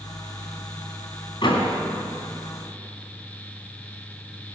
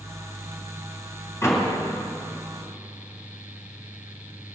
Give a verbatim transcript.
(no speech)